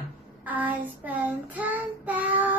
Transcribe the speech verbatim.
I spent ten thousand